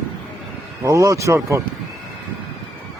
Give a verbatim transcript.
Vallahi çarpar.